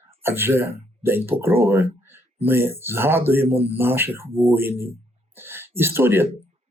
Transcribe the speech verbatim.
Адже День Покрови ми згадуємо наших воїнів. Історія